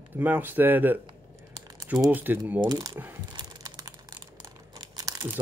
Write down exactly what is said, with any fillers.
the mouse there that Jaws didn't want.